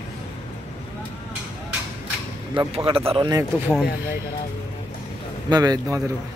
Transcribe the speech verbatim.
लब पकड़ता रहो, एक तो फोन मैं भेज दूंगा तेरे को।